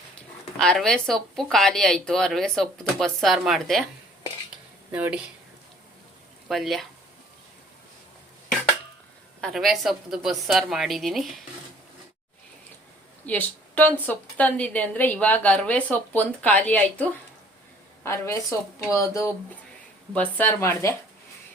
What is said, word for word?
ಅರವೆ ಸೊಪ್ಪು ಖಾಲಿ ಆಯಿತು. ಅರವೆ ಸೊಪ್ಪು ಬಸ್ಸಾರು ಮಾಡಿದೆ ನೋಡಿ. ಪಲ್ಯ ಅರವೆ ಸೊಪ್ಪು ಬಸ್ಸಾರು ಮಾಡಿದ್ದೀನಿ. ಎಷ್ಟೊಂದು ಸೊಪ್ಪು ತಂದಿದೆ ಅಂದರೆ ಇವಾಗ ಅರವೆ ಸೊಪ್ಪು ಒಂದು ಖಾಲಿ ಆಯಿತು. ಅರವೆ ಸೊಪ್ಪು ಅದು ಬಸ್ಸಾರು ಮಾಡಿದೆ.